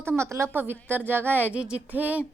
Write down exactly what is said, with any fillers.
ਮਤਲਬ ਪਵਿੱਤਰ ਜਗ੍ਹਾ ਹੈ ਜੀ, ਜਿੱਥੇ